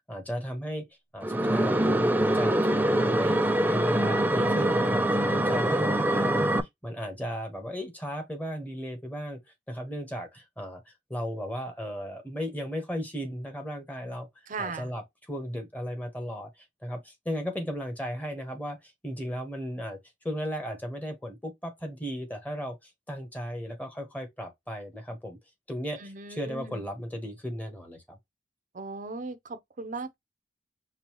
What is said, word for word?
อาจจะทำให้อ่าสุขภาพหัวใจของคุณได้ดีขึ้นนะครับเข้าใจว่ามันอาจจะแบบว่าเอ๊ะช้าไปบ้างดีเลย์ไปบ้างนะครับเนื่องจากอ่าเราแบบว่าเอ่อไม่ยังไม่ค่อยชินนะครับร่างกายเราค่ะอาจจะหลับช่วงดึกอะไรมาตลอดนะครับยังไงก็เป็นกำลังใจให้นะครับว่าจริงๆแล้วมันอ่าช่วงแรกๆอาจจะไม่ได้ผลปุ๊บปั๊บทันทีแต่ถ้าเราตั้งใจแล้วก็ค่อยๆปรับไปนะครับผมตรงเนี้ยอืเชื่อได้ว่าผลลัพธ์มมันจะดีขึ้นแน่นอนเลยครับโอ๊ยขอบคุณมาก